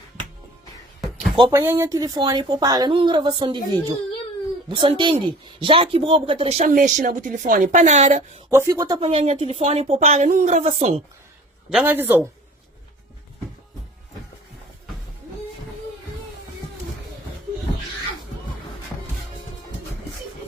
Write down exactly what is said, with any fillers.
Companhia telefone por pagar numa gravação de vídeo. Você entende? Já que bobo que tu mexe no telefone para nada, eu fico apanhando telefone por pagar numa gravação. Já me avisou.